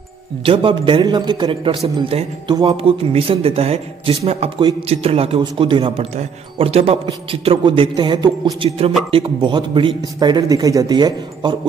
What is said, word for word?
जब आप डैरिल नाम के कैरेक्टर से मिलते हैं तो वो आपको एक मिशन देता है जिसमें आपको एक चित्र लाके उसको देना पड़ता है, और जब आप उस चित्र को देखते हैं तो उस चित्र में एक बहुत बड़ी स्पाइडर दिखाई जाती है और